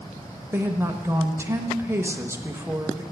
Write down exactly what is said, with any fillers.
They had not gone ten paces before